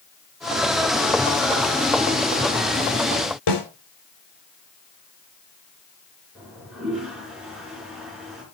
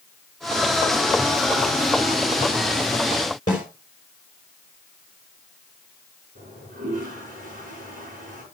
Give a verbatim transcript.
(no speech)